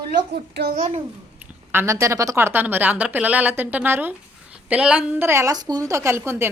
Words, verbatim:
అన్నం తినకపోతే కొడతాను. మరి అందరూ పిల్లలు ఎలా తింటున్నారు? పిల్లలందరూ ఎలా స్కూల్తో కలుపుకొని తింటారు?